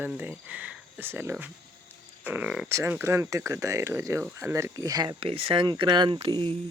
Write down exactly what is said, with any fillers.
ఉంది అసలు. సంక్రాంతి కదా ఈరోజు. అందరికీ హ్యాపీ సంక్రాంతి.